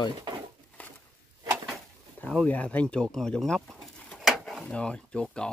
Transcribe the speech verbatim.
Rồi tháo gà thấy chuột ngồi trong ngóc. Rồi chuột còn